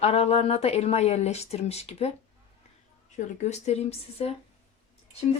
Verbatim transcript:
Aralarına da elma yerleştirmiş gibi. Şöyle göstereyim size. Şimdi